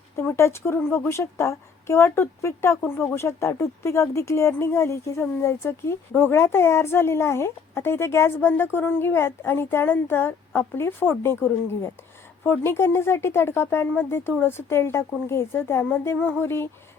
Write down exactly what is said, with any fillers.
तुम्ही टच करून बघू शकता किंवा टूथपिक टाकून बघू शकता. टूथपिक अगदी क्लिअर निघाली की समजायचं की ढोकळा तयार झालेला आहे. आता इथे गॅस बंद करून घेऊयात आणि त्यानंतर आपली फोडणी करून घेऊयात. फोडणी करण्यासाठी तडका पॅन मध्ये थोडंसं तेल टाकून घ्यायचं. त्यामध्ये मोहरी,